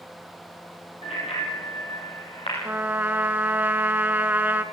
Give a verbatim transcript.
(no speech)